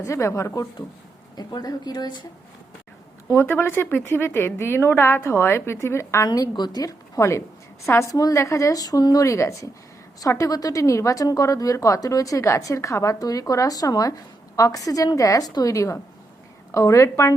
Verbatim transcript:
যে ব্যবহার করত। এরপর দেখো কি রয়েছে, ওতে বলেছে পৃথিবীতে দিন ও রাত হয় পৃথিবীর আহ্নিক গতির ফলে, শ্বাসমূল দেখা যায় সুন্দরী গাছে। সঠিক উত্তরটি নির্বাচন করো। দুয়ের কত রয়েছে, গাছের খাবার তৈরি করার সময় অক্সিজেন গ্যাস তৈরি হয়। ও রেড পান্ট